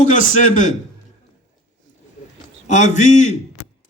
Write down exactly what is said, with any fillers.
Gaceba, Avi,